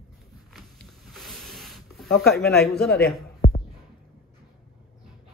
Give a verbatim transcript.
Góc cạnh bên này cũng rất là đẹp.